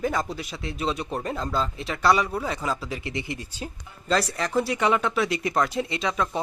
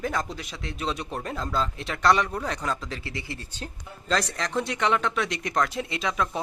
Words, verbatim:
আপুদের সাথে যোগাযোগ করবেন। আমরা এটার কালারগুলো এখন আপনাদেরকে দেখিয়ে দিচ্ছি। গাইস এখন যে কালারটা আপনারা দেখতে পাচ্ছেন এটা আপনারা